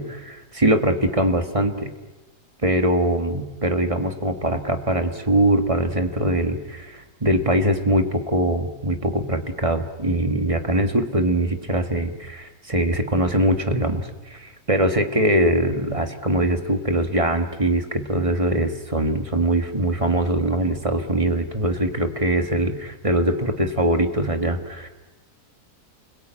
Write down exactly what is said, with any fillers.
sí lo practican bastante, pero, pero digamos como para acá, para el sur, para el centro del, del país es muy poco, muy poco practicado. Y acá en el sur pues ni siquiera se, se, se conoce mucho, digamos. Pero sé que, así como dices tú, que los Yankees, que todo eso es- son, son muy, muy famosos, ¿no? En Estados Unidos y todo eso, y creo que es el de los deportes favoritos allá.